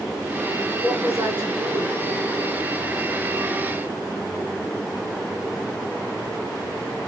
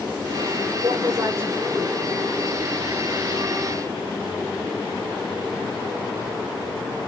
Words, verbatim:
Vou usar de